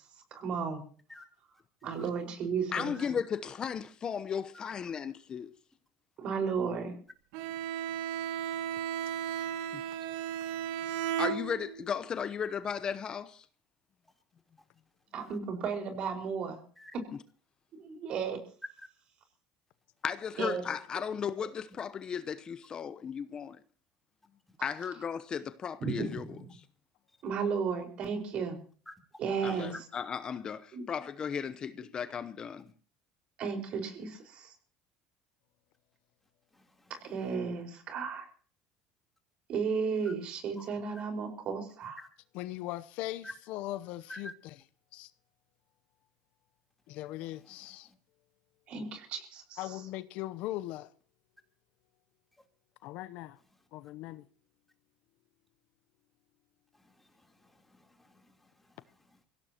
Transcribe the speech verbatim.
Come on. My Lord Jesus. I'm getting ready to transform your finances. My Lord. Are you ready? God said, are you ready to buy that house? I'm ready to buy more. Yes. I just heard, yes. I, I don't know what this property is that you saw and you wanted. I heard God said the property is yours. My Lord, thank you. Yes. I, I, I'm done. Prophet, go ahead and take this back. I'm done. Thank you, Jesus. Yes, God. When you are faithful of a few things, there it is. Thank you, Jesus. I will make you ruler. All right now, over many.